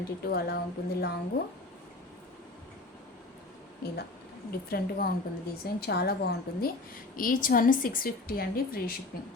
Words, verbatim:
Twenty two అలా ఉంటుంది long. ఇలా డిఫరెంట్గా ఉంటుంది డిజైన్, చాలా బాగుంటుంది. ఈచ్ వన్ సిక్స్ ఫిఫ్టీ అండి, ఫ్రీ షిప్పింగ్.